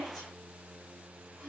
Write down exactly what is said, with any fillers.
(no speech)